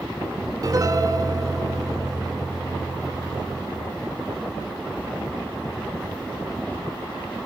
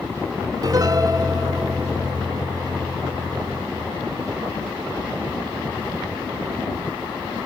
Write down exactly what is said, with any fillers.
(no speech)